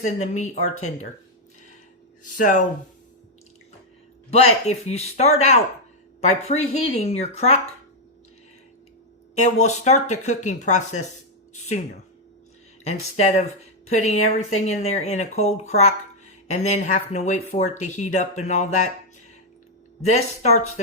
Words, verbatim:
and the meat are tender. So, but if you start out by preheating your crock, it will start the cooking process sooner. Instead of putting everything in there in a cold crock and then having to wait for it to heat up and all that. This starts the